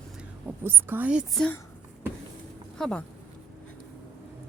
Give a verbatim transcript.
опускається. Хаба.